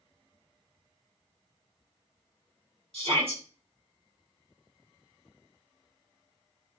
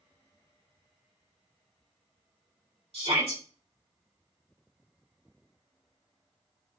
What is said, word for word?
Shit!